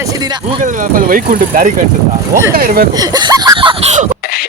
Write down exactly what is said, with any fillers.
Google ಮ್ಯಾಪಲ್ಲಿ ವೈಕುಂಠಕ್ಕೆ ದಾರಿ ಕಾಣ್ತದ ಹೋಗ್ತಾ ಇರ್ಬೇಕು.